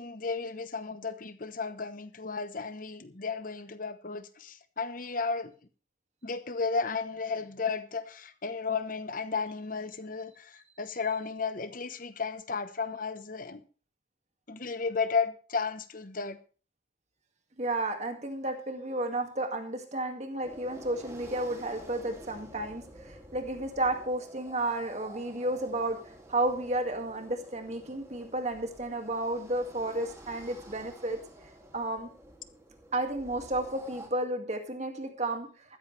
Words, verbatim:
there will be some of the peoples are coming to us, and we they are going to be approached, and we are get together and help the, the environment and the animals in the uh, surrounding us. At least we can start from us. uh, It will be a better chance to that. Yeah, I think that will be one of the understanding. Like even social media would help us at sometimes. Like if we start posting our uh, videos about how we are uh, understand making people understand about the forest and its benefits. Um, I think most of the people would definitely come